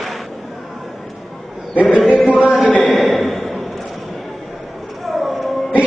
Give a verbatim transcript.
E per detto unanime